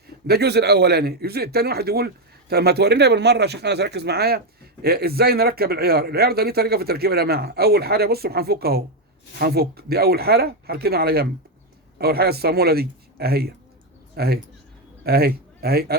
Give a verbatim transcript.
ده الجزء الاولاني. الجزء الثاني واحد يقول طب ما تورينا بالمره يا شيخ انس ركز معايا ازاي نركب العيار. العيار ده ليه طريقه في التركيب يا جماعه. اول حاجه بصوا هنفك اهو، هنفك دي اول حاله هركنها على جنب. اول حاجه الصاموله دي اهي اهي اهي اهي